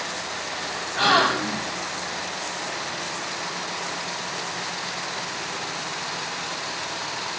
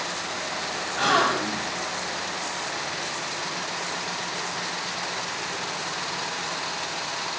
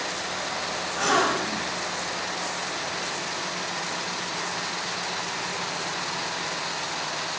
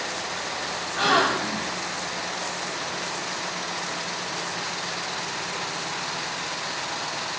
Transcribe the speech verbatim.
(no speech)